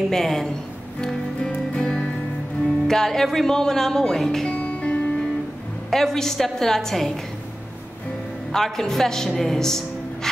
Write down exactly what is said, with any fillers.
Amen. God, every moment I'm awake, every step that I take, our confession is,